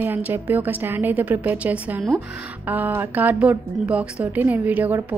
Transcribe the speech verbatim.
అని చెప్పి ఒక స్టాండ్ అయితే ప్రిపేర్ చేశాను. కార్డ్బోర్డ్ బాక్స్ తోటి నేను వీడియో కూడా